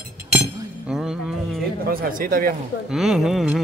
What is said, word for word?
Mm. Sí, ¿te pasa salsita, viejo? Mm -hmm.